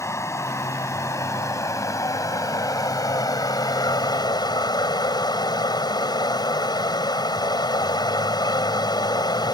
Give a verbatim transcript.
(no speech)